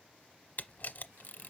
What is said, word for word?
(no speech)